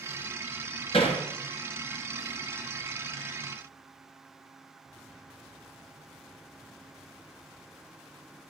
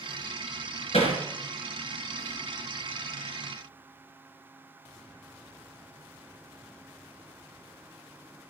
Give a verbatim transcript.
(no speech)